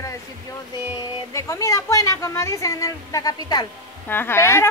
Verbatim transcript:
Decir yo de, de comida buena, como dicen en el, la capital. Ajá. Pero